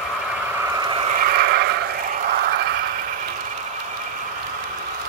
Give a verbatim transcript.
(no speech)